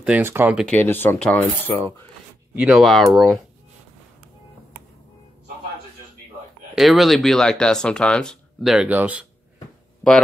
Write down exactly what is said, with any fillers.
things complicated sometimes, so you know how I roll. Sometimes it just be like that. It really be like that sometimes. There it goes.